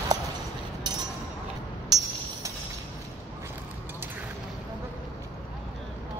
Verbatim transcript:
(no speech)